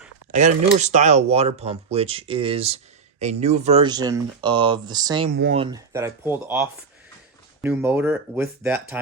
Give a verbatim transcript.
I got a newer style water pump, which is a new version of the same one that I pulled off new motor with that time.